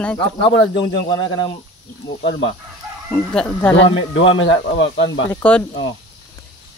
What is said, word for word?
Ngapa lah jong-jong kana kana kan ba? Dua me dua me kan ba? Likod. Oh.